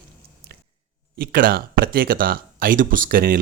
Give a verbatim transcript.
ఇక్కడ ప్రత్యేకత ఐదు పుష్కరిణులు.